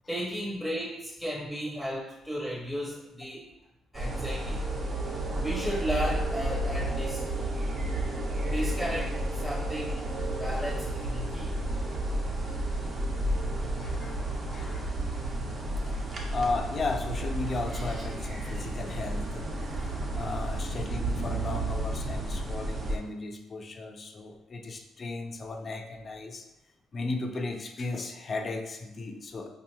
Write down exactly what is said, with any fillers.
Taking breaks can be helped to reduce the anxiety. We should learn uh, and dis- disconnect something balance in key. Uh, yeah, social media also affects our physical health. Uh, studying for long hours and scrolling damages posture, so it strains our neck and eyes. Many people experience headaches. The so